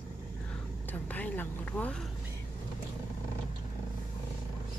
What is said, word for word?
Chẳng phải lần một quá.